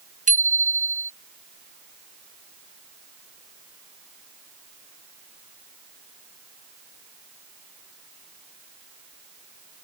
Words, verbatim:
(no speech)